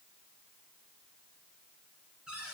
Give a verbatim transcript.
(no speech)